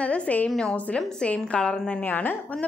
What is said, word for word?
അത് same നോസിലും same കളറും തന്നെയാണ്. ഒന്ന്